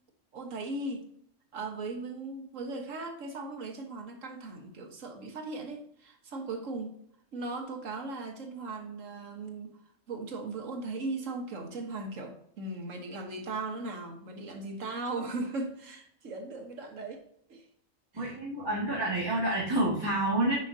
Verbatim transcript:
ôn thái y à, với, với với người khác. Thế xong lúc đấy Chân Hoàn đang căng thẳng kiểu sợ bị phát hiện ấy, xong cuối cùng nó tố cáo là Chân Hoàn uh, vụng trộm với ôn thái y, xong kiểu Chân Hoàn kiểu ừ, mày định làm gì tao nữa nào, mày định làm gì tao. Chị ấn tượng cái đoạn đấy. Ôi, ấn tượng đoạn đấy, đoạn đấy thở phào luôn đấy.